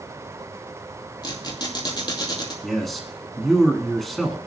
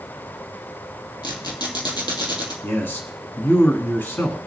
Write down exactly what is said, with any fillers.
Yes, you're yourself.